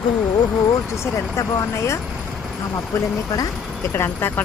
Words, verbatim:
ఓహో చూసారు ఎంత బాగున్నాయో ఆ మబ్బులన్నీ కూడా. ఇక్కడ అంతా